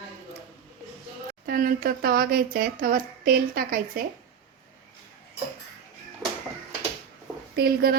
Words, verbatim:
त्यानंतर तवा घ्यायचा आहे. तवा तेल टाकायचं आहे. तेल गरम